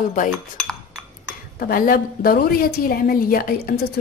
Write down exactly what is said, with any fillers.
البيض. طبعا لا ضروري هذه العمليه اي ان